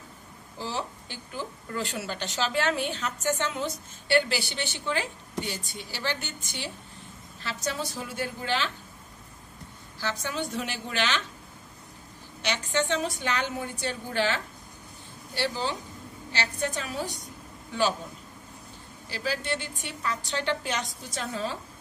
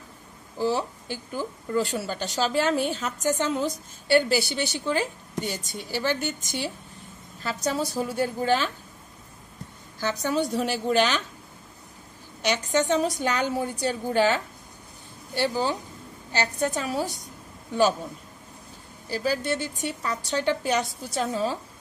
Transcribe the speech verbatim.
ও একটু রসুন বাটা, সবে আমি হাফ চা চামচ এর বেশি বেশি করে দিয়েছি। এবার দিচ্ছি হাফ চামচ হলুদের গুঁড়া, হাফ চামচ ধনে গুঁড়া, এক চা চামচ লাল মরিচের গুঁড়া এবং এক চা চামচ লবণ। এবার দিয়ে দিচ্ছি পাঁচ ছয়টা পেঁয়াজ কুচানো,